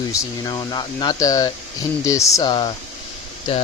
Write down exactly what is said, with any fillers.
You know, not not the Hindus, uh, the